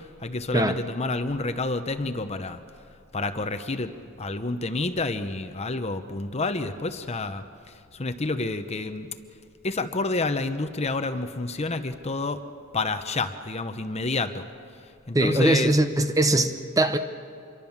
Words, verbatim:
Hay que solamente claro. tomar algún recaudo técnico para, para corregir algún temita y algo puntual, y después ya es un estilo que, que es acorde a la industria ahora como funciona, que es todo para allá, digamos, inmediato. Entonces, sí, es, es, es, es, está...